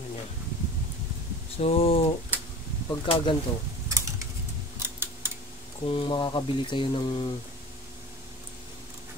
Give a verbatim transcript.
Ganyan. So pagka ganito, kung makakabili kayo ng